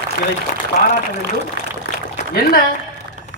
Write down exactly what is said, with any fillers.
இதை பாராட்ட வேண்டும். என்ன